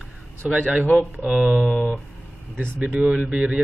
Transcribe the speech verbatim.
So guys, I hope uh, this video will be really